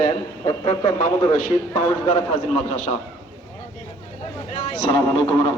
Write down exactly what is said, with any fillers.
অধ্যক্ষ মাহমুদুর রশিদ পাউসগাড়া ফাজিল মাদ্রাসা। আসসালামু আলাইকুম।